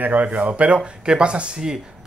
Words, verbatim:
que haber creado. Pero, ¿qué pasa si